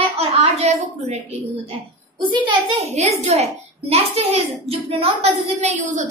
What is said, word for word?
और आर जो है वो प्लूरल के लिए यूज होता है। उसी टाइप से हिज जो है, नेक्स्ट हिज जो प्रोनाउन पॉजिटिव में यूज होता है